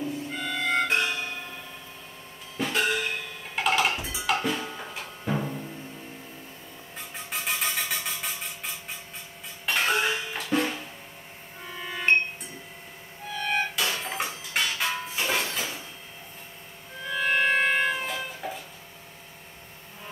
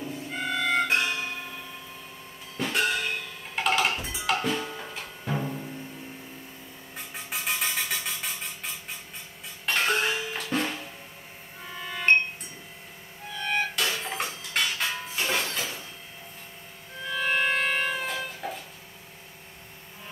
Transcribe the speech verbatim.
(no speech)